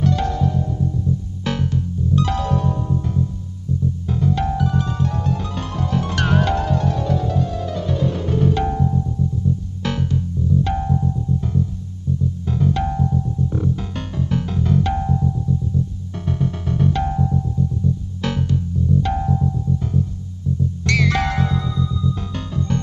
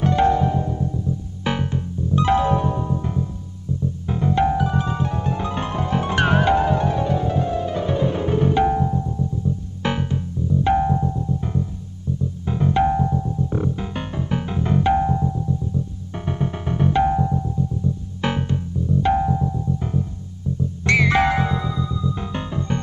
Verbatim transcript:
(no speech)